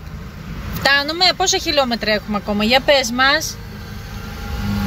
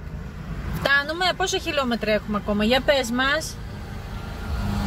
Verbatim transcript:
Φτάνουμε, πόσα χιλιόμετρα έχουμε ακόμα, για πες μας.